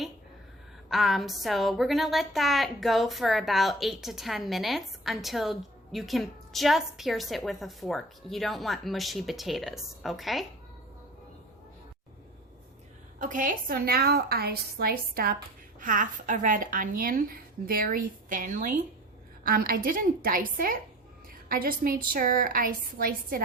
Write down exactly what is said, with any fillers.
Um, so we're gonna let that go for about eight to ten minutes until you can just pierce it with a fork. You don't want mushy potatoes, okay? Okay, so now I sliced up half a red onion very thinly. Um, I didn't dice it. I just made sure I sliced it